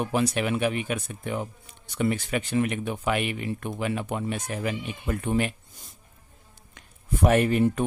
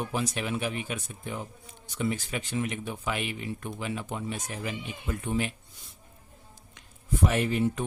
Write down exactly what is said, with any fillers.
upon seven का भी कर सकते हो आप, इसको मिक्स फ्रैक्शन में लिख दो, फाइव इंटू वन अपॉन में सेवन इक्वल टू में फाइव इंटू